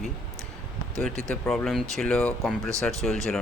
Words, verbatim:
তো এটিতে প্রবলেম ছিল, কম্প্রেসার চলছিল